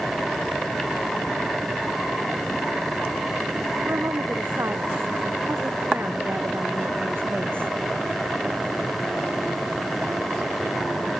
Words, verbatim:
For a moment there was silence, a puzzled frown gathered on Nathan's face.